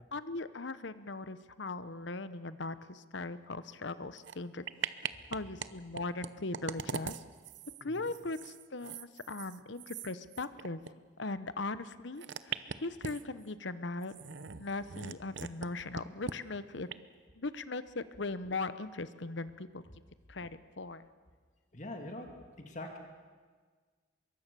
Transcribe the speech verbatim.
Have you ever noticed how learning about historical struggles changes how you see modern privileges? It really puts things um, into perspective. And honestly, history can be dramatic, messy, and emotional, which makes it which makes it way more interesting than people give it credit for. Yeah, you know, exactly.